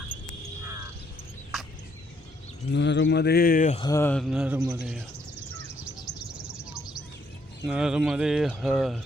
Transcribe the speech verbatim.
नर्मदे हर नर्मदे नर्मदे हर